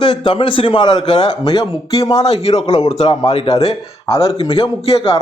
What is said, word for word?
தமிழ் சினிமாவில் இருக்கிற மிக முக்கியமான ஹீரோக்களை ஒருத்தராக மாறிட்டாரு. அதற்கு மிக முக்கிய காரணம்